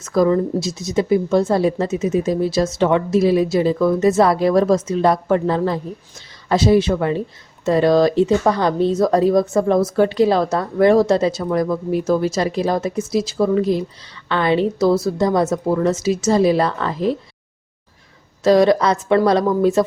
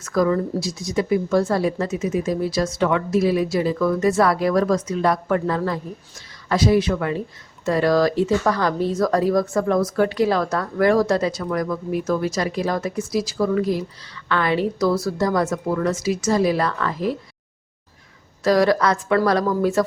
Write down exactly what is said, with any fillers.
करून जिथे जिथे पिंपल्स आलेत ना तिथे तिथे मी जस्ट डॉट दिलेले जेणेकरून ते जागेवर बसतील, डाग पडणार नाही अशा हिशोबाने. तर इथे पहा मी जो अरीवर्कचा ब्लाऊज कट केला होता, वेळ होता त्याच्यामुळे मग मी तो विचार केला होता की स्टिच करून घेईल आणि तो सुद्धा माझा पूर्ण स्टिच झालेला आहे. तर आज पण मला मम्मीचा